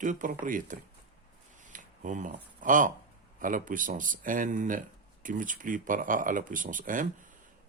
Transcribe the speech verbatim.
دو بروبريتري هما a à la puissance n qui multiplie par a à la puissance m